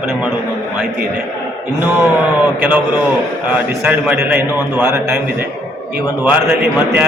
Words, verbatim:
ಮಾಡೋದು ಒಂದು ಮಾಹಿತಿ ಇದೆ. ಇನ್ನೂ ಕೆಲವೊಬ್ಬರು ಡಿಸೈಡ್ ಮಾಡಿಲ್ಲ, ಇನ್ನೂ ಒಂದು ವಾರ ಟೈಮ್ ಇದೆ. ಈ ಒಂದು ವಾರದಲ್ಲಿ ಮತ್ತೆ